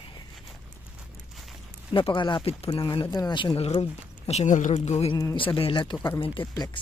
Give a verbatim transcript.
Napakalapit po ng ano, National Road. National Road going Isabela to Carmen Teplex.